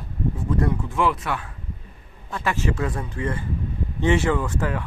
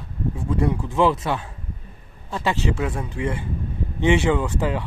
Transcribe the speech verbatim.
w budynku dworca, a tak się prezentuje jezioro Stara